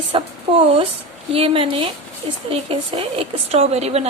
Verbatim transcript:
Suppose ये मैंने इस तरीके से एक स्ट्रॉबेरी बनाई।